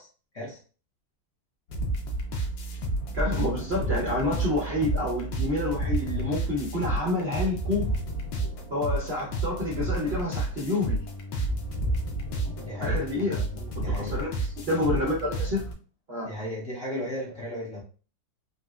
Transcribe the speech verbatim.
كارثه. كارثه بالظبط. يعني الماتش الوحيد او الايميل الوحيد اللي ممكن يكون عملها لكم هو ساعه ضربه الجزاء اللي جابها ساعه اليوفي اخر دقيقه كنتوا خسرانين قدام برنامج ثلاثة صفر. دي حقيقة، دي الحاجه الوحيده اللي فاكرها لغايه دلوقتي.